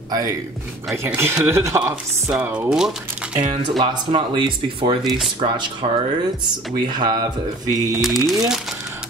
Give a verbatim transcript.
I I can't get it off, so. And last but not least, before the scratch cards, we have the